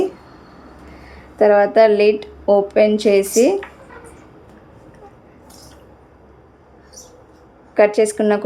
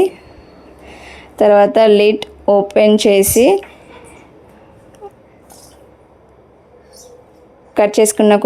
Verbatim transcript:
తర్వాత lid open చేసి cut చేసుకున్న